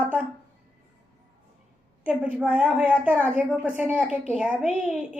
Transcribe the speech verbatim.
ਤੇ ਭਿਜਵਾਇਆ ਹੋਇਆ ਤੇ ਰਾਜੇ ਕੋ ਕਿਸੇ ਨੇ ਆ ਕੇ ਕਿਹਾ ਵੀ